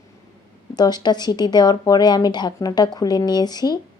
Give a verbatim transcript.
দশটা সিটি দেওয়ার পরে আমি ঢাকনাটা খুলে নিয়েছি।